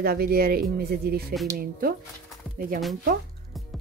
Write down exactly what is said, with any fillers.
da vedere il mese di riferimento. Vediamo un po'.